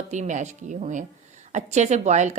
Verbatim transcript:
Mash किए हुए हैं। अच्छे से बॉयल